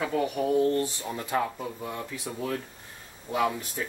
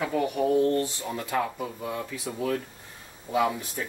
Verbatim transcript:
couple of holes on the top of a piece of wood, allow them to stick